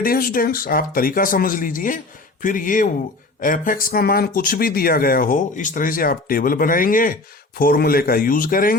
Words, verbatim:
Dear students, आप तरीका समझ लीजिए। फिर ये एफ एक्स का मान कुछ भी दिया गया हो, इस तरह से आप टेबल बनाएंगे, फॉर्मूले का यूज करेंगे।